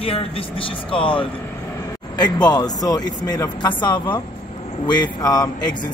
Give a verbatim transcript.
Here, this dish is called egg balls. So it's made of cassava with um, eggs inside.